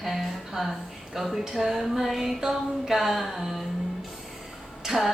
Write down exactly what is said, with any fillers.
แค่ผ่านก็คือเธอไม่ต้องการ